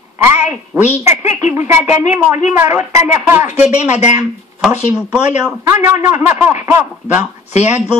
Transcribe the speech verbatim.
Hey! Oui? C'est qui vous a donné mon numéro de téléphone? Écoutez bien, madame. Fâchez-vous pas, là. Non, non, non, je me fâche pas. Bon, c'est un de vos